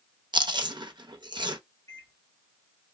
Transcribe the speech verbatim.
(no speech)